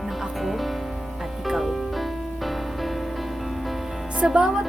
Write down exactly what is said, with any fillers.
ng ako at ikaw. Sa bawat